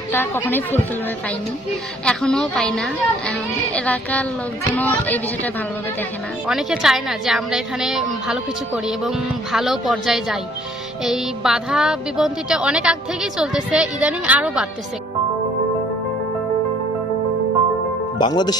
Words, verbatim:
তা কখনোই ফুলফিলভাবে পাইনি, এখনও পাই না। এলাকার লোকজনও এই বিষয়টা ভালোভাবে দেখে না। অনেকে চায় না যে আমরা এখানে ভালো কিছু করি এবং ভালো পর্যায়ে যাই। এই বাধা বিপত্তিটা অনেক আগ থেকেই চলতেছে, ইদানিং আরও বাড়তেছে। বাংলাদেশে